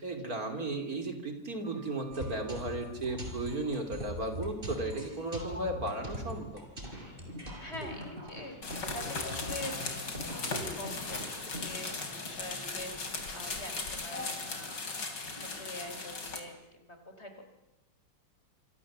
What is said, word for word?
এ গ্রামে এই যে কৃত্রিম বুদ্ধিমত্তা ব্যবহারের যে প্রয়োজনীয়তাটা বা গুরুত্বটা এটা কি কোনো রকমভাবে বাড়ানো সম্ভব? হ্যাঁ, এই যে দেখা যাচ্ছে আমি বলছিলাম যে বিষয় আসলে আ ক্যামেরা হচ্ছে, এআই হচ্ছে কিংবা কোথায়